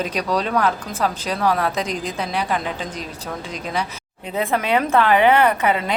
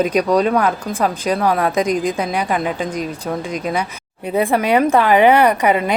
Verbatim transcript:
ഒരിക്കൽ പോലും ആർക്കും സംശയം തോന്നാത്ത രീതിയിൽ തന്നെയാണ് കണ്ണേട്ടൻ ജീവിച്ചുകൊണ്ടിരിക്കുന്നത്. ഇതേ സമയം താഴെ കരുണ